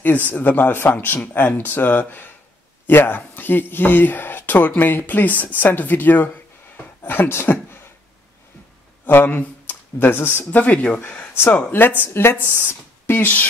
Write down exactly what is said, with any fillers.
is the malfunction. And uh, yeah, he, he told me, please send a video, and um, this is the video. So let's let's be sure